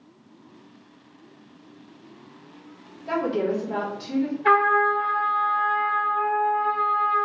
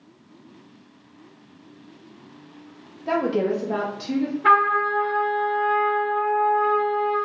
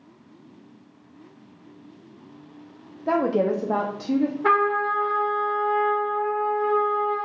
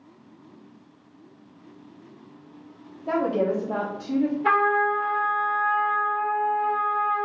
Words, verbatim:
That would give us about two to